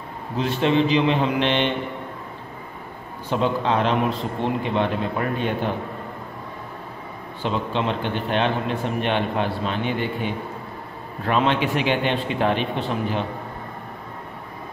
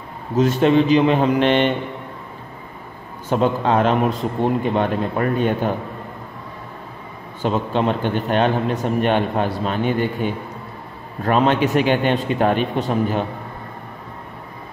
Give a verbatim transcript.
गुज़िश्ता video में हमने सबक आराम और सुकून के बारे में पढ़ लिया था। सबक का मरकज़ी ख़याल हमने समझा, अल्फाज मानी देखे, ड्रामा किसे कहते हैं उसकी तारीफ़ को समझा।